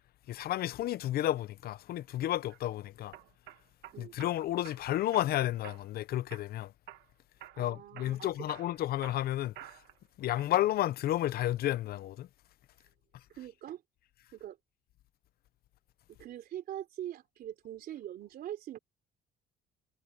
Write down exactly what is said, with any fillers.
이게 사람이 손이 두 개다 보니까 손이 두 개밖에 없다 보니까 드럼을 오로지 발로만 해야 된다는 건데 그렇게 되면 왼쪽 하나 오른쪽 하나를 하면은 양발로만 드럼을 다 연주해야 된다는 거거든. 그러니까 그러니까 그 세 가지 악기를 동시에 연주할 수 있는